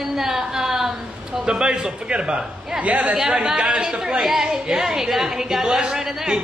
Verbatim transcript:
And the, um, the basil, forget about it. Yeah, yeah that's right. He got us the plate. Yeah, he, yes, yeah, he, he got, he got he that right in there. He